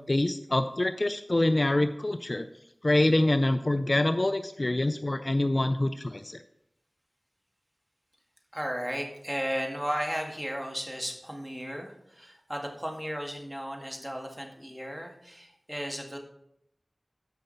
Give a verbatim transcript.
taste of Turkish culinary culture, creating an unforgettable experience for anyone who tries it. All right, and what I have here also is Pamir. Uh, the Pamir, also known as the elephant ear, is a